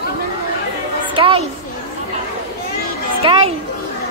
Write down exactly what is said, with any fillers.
Sky! Sky!